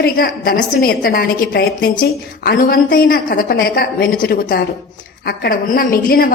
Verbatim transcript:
ఒక్కసారిగా ధనస్సును ఎత్తడానికి ప్రయత్నించి అనువంతైన కదపలేక వెనుతిరుగుతారు. అక్కడ ఉన్న మిగిలిన